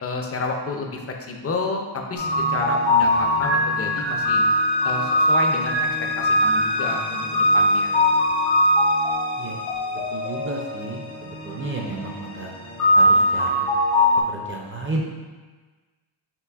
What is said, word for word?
Eee, secara waktu lebih fleksibel, tapi secara pendapatan atau gaji masih, eee, sesuai dengan ekspektasi kamu juga untuk ke depannya. Iya, betul juga sih. Sebetulnya ya memang udah harus cari pekerjaan lain